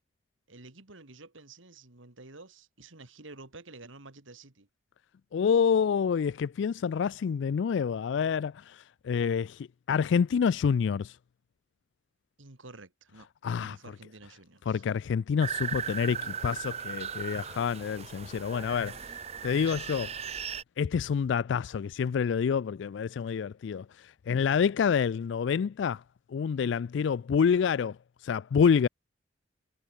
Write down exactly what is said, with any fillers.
El equipo en el que yo pensé en el cincuenta y dos hizo una gira europea que le ganó al Manchester City. Uy, es que pienso en Racing de nuevo. A ver. Eh, Argentinos Juniors. Incorrecto, no. Ah, fue porque, Argentinos Juniors. Porque Argentinos supo tener equipazos que, que viajaban, era el cenicero. Bueno, a ver, te digo yo. Este es un datazo que siempre lo digo porque me parece muy divertido. En la década del noventa, un delantero búlgaro, o sea, búlgaro.